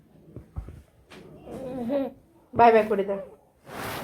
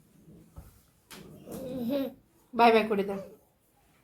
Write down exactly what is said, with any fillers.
Bye bye করে দাও।